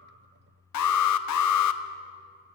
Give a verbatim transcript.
(no speech)